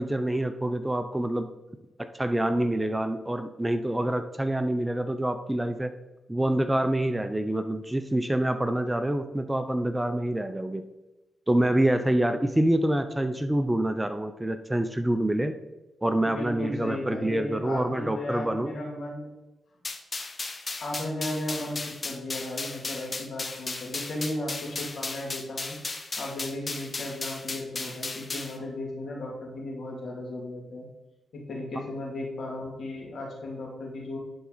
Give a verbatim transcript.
Culture नहीं रखोगे तो आपको मतलब अच्छा ज्ञान नहीं मिलेगा, और नहीं तो अगर अच्छा ज्ञान नहीं मिलेगा तो जो आपकी लाइफ है वो अंधकार में ही रह जाएगी। मतलब जिस विषय में आप पढ़ना चाह रहे हो उसमें तो आप अंधकार में ही रह जाओगे। तो मैं भी ऐसा ही यार, इसीलिए तो मैं अच्छा इंस्टीट्यूट ढूंढना चाह रहा हूँ कि अच्छा इंस्टीट्यूट मिले और मैं अपना नीट का पेपर क्लियर करूँ और मैं डॉक्टर बनूँ। आपने नया नया वन कर दिया भाई, मतलब ऐसी बात बोल कर। चलिए मैं आपको शुभकामनाएं देता हूँ, आप जल्दी से नीट का एग्जाम क्लियर करो भाई, क्योंकि हमारे देश में ना डॉक्टर की भी बहुत ज़्यादा ज़रूरत है। एक तरीके से मैं देख पा रहा हूँ कि आजकल डॉक्टर की जो